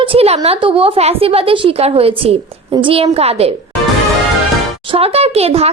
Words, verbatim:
ছিলাম না, তবুও ফ্যাসিবাদের শিকার হয়েছি। জি এম কাদের। সরকারকে